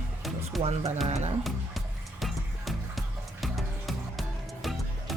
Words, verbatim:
Just one banana.